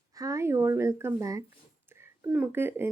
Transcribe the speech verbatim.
Hi all, welcome back. അപ്പം നമുക്ക്